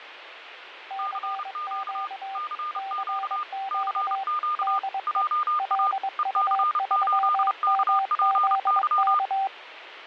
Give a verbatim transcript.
(no speech)